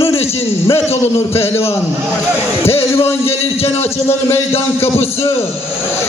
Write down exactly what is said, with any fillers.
için met olunur pehlivan. Pehlivan gelirken açılır meydan kapısı.